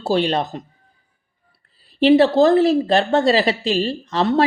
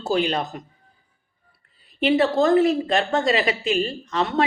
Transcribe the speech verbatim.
கோயிலாகும். இந்த கோயிலின் கர்ப்ப கிரகத்தில் அம்மன்